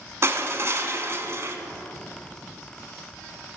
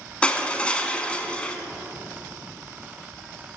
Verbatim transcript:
(no speech)